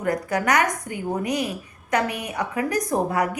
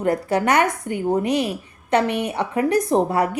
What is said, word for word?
વ્રત કરનાર સ્ત્રીઓને તમે અખંડ સૌભાગ્ય